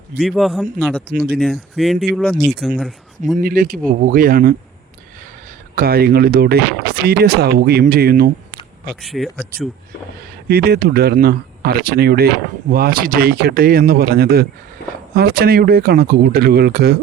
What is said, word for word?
വിവാഹം നടത്തുന്നതിന് വേണ്ടിയുള്ള നീക്കങ്ങൾ മുന്നിലേക്ക് പോവുകയാണ്. കാര്യങ്ങൾ ഇതോടെ സീരിയസ് ആവുകയും ചെയ്യുന്നു. പക്ഷേ അച്ചു ഇതേ തുടർന്ന് അർച്ചനയുടെ വാശി ജയിക്കട്ടെ എന്ന് പറഞ്ഞത് അർച്ചനയുടെ കണക്കുകൂട്ടലുകൾക്ക്